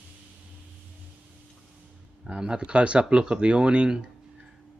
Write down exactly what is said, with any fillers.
Um, have a close-up look of the awning.